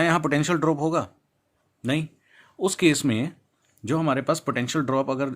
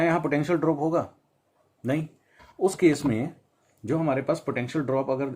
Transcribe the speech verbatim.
यहाँ potential drop होगा नहीं। उस केस में जो हमारे पास पोटेंशियल ड्रॉप अगर